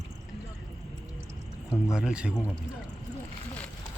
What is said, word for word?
공간을 제공합니다.